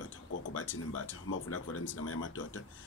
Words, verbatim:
Koko bathini mbatha amavula akuvela emzini yamadoda